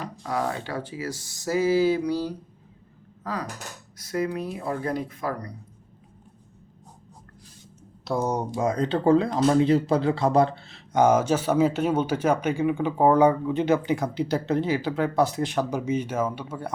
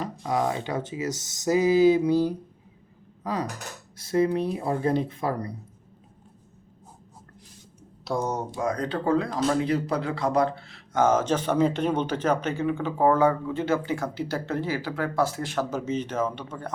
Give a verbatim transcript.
এটা হচ্ছে কি সেমি হ্যাঁ সেমি অর্গ্যানিক ফার্মিং। তো এটা করলে আমরা নিজের উৎপাদিত খাবার জাস্ট আমি একটা জিনিস বলতে চাই, আপনার কিন্তু কোনো করলা যদি আপনি খান তিনটা একটা জিনিস এটা প্রায় পাঁচ থেকে সাতবার বীজ দেওয়া অন্তত